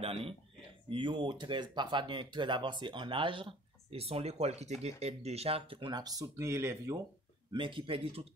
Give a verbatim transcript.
d'année. Yo très parfois très avancé en âge et sont l'école qui te aide déjà qu'on a soutenu élèves yo mais qui perdit toute